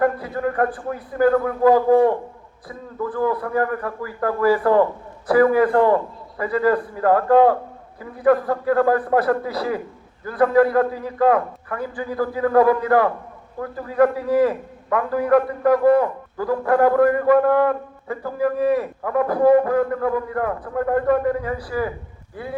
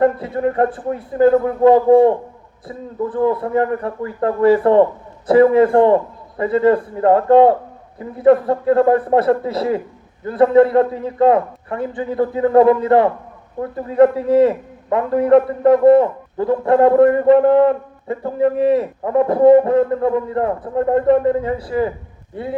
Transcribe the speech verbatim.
기준을 갖추고 있음에도 불구하고 친노조 성향을 갖고 있다고 해서 채용해서 배제되었습니다. 아까 김 기자 수석께서 말씀하셨듯이 윤석열이가 뛰니까 강임준이도 뛰는가 봅니다. 꼴뚜기가 뛰니 망둥이가 뜬다고 노동 탄압으로 일관한 대통령이 아마 부러워 보였는가 봅니다. 정말 말도 안 되는 현실.